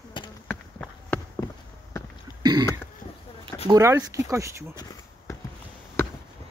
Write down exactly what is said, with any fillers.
Góralski kościół.